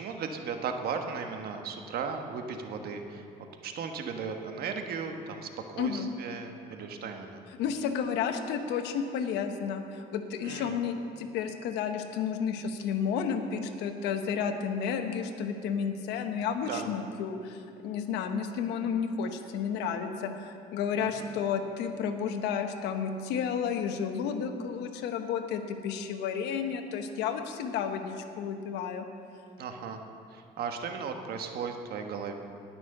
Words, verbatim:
Почему для тебя так важно именно с утра выпить воды? Вот что он тебе дает? Энергию, там, Мгм. спокойствие или что именно? Ну, все говорят, что это очень полезно. Вот еще М, мне теперь сказали, что нужно еще с лимоном пить, что это заряд энергии, что витамин С, но я обычно да. пью. Не знаю, мне с лимоном не хочется, не нравится. Говорят, Мгм. что ты пробуждаешь там и тело, и желудок лучше работает, и пищеварение. То есть я вот всегда водичку выпиваю. Ага. А что именно вот происходит в твоей голове?